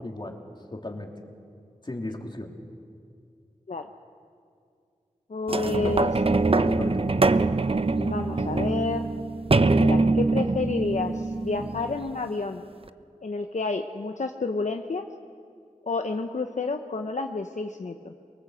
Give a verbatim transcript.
igual, totalmente, sin discusión. Claro. Pues vamos a ver. Mira, ¿qué preferirías? ¿Viajar en un avión en el que hay muchas turbulencias o en un crucero con olas de seis metros?